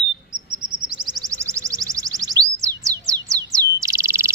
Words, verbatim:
(no speech)